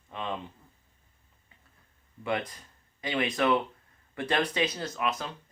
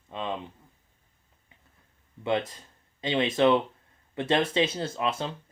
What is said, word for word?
Um, but anyway, so but Devastation is awesome.